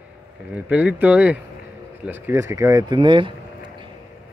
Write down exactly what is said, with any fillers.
El perrito, eh, las crías que acaba de tener.